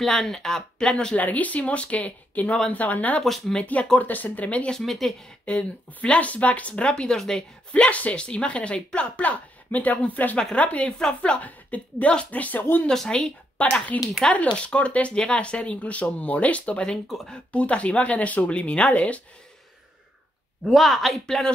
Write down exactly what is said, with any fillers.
plan, uh, planos larguísimos que, que no avanzaban nada, pues metía cortes entre medias, mete eh, flashbacks rápidos de flashes, imágenes ahí, pla, pla, mete algún flashback rápido y fla, fla, de dos, tres segundos ahí para agilizar los cortes, llega a ser incluso molesto, parecen putas imágenes subliminales. ¡Buah! Hay planos